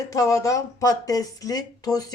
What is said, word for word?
Tavada patatesli tost